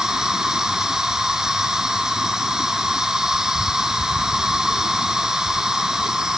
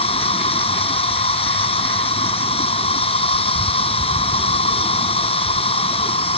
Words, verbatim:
(no speech)